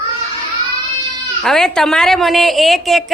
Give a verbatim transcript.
હવે તમારે મને એક એક